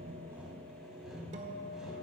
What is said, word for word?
(no speech)